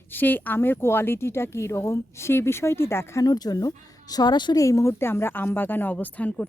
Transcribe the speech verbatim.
সেই আমের কোয়ালিটিটা কী রকম সেই বিষয়টি দেখানোর জন্য সরাসরি এই মুহূর্তে আমরা আমবাগানে অবস্থান করছি।